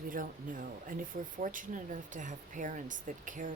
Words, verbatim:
We don't know. And if we're fortunate enough to have parents that care